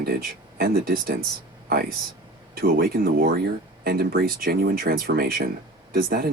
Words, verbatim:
and the distance, ice, to awaken the warrior and embrace genuine transformation. Does that